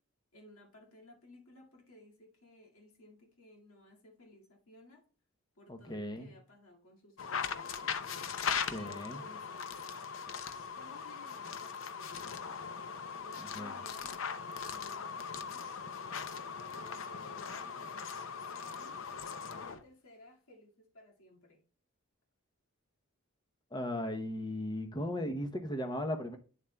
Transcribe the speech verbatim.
en una parte de la película porque dice que él siente que no hace feliz a Fiona por okay. todo lo que había pasado con sus hijos. Sí. La tercera, Felices para siempre. Ay, ¿cómo me dijiste que se llamaba la primera?